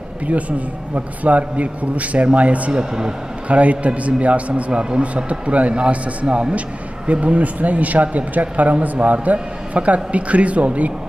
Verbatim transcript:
Biliyorsunuz vakıflar bir kuruluş sermayesiyle kuruluyor. Karahit'te bizim bir arsamız vardı. Onu satıp buranın arsasını almış ve bunun üstüne inşaat yapacak paramız vardı. Fakat bir kriz oldu. İlk